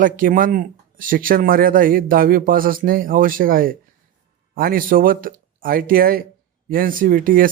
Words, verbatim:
किमान शिक्षण मर्यादा ही दहावी पास असणे आवश्यक आहे आणि सोबत I T I, N C V T, S